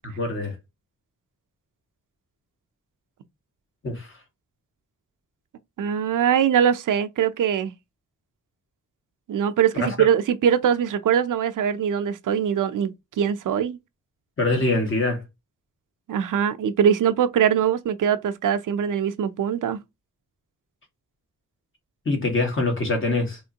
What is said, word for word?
Morder. Uf. Ay, no lo sé, creo que no, pero es que si Frase. pierdo, si pierdo todos mis recuerdos no voy a saber ni dónde estoy, ni dónde, ni quién soy. Perdes la identidad. Ajá, y pero y si no puedo crear nuevos, me quedo atascada siempre en el mismo punto. Y te quedas con los que ya tenés.